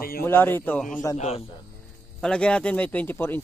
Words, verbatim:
mula rito hanggang doon. Palagay natin may twenty-four inches